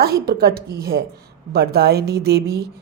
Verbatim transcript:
ही प्रकट की है। वरदायिनी देवी